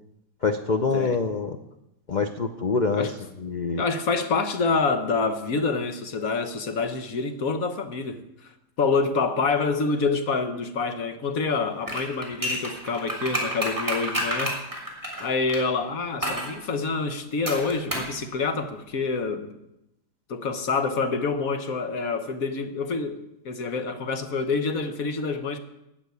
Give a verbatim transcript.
Faz toda um, uma estrutura Acho, antes eu de. acho que faz parte da, da vida, né, em sociedade. A sociedade gira em torno da família. Falou de papai, mas no dia dos, pa- dos pais, né? Encontrei a, a mãe de uma menina que eu ficava aqui na academia hoje de manhã. Aí ela, ah, só vim fazer uma esteira hoje, uma bicicleta, porque tô cansado. Eu falei, beber um monte. Eu, é, eu, fui, desde- eu fui, quer dizer, a, ve- a conversa foi, eu dei dia das, Feliz Dia das Mães